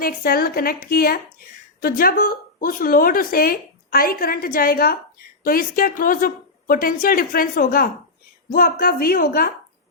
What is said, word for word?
एक cell connect की है, तो जब उस लोड से आई करंट जाएगा तो इसके अक्रॉस जो पोटेंशियल डिफरेंस होगा वो आपका V होगा